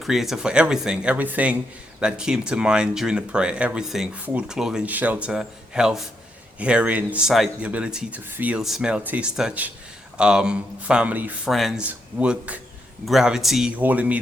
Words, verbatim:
Creator for everything, everything that came to mind during the prayer, everything, food, clothing, shelter, health, hearing, sight, the ability to feel, smell, taste, touch, um, family, friends, work, gravity, holding me